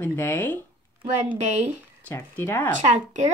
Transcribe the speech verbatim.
When they? When they checked it out. Checked it